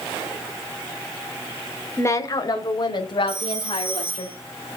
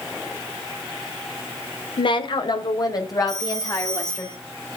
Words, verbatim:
Men outnumber women throughout the entire Western